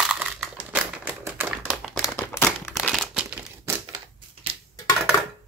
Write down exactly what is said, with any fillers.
(no speech)